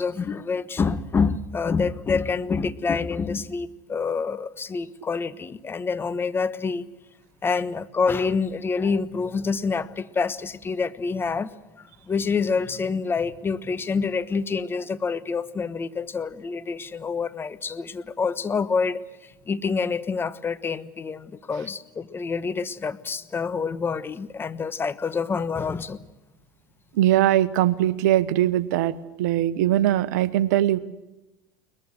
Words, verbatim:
of which uh, there, there can be decline in the sleep uh, sleep quality. And then omega three and choline really improves the synaptic plasticity that we have, which results in like nutrition directly changes the quality of memory consolidation overnight. So we should also avoid eating anything after ten p m because it really disrupts the whole body and the cycles of hunger also. Yeah, I completely agree with that. Like, even uh, I can tell you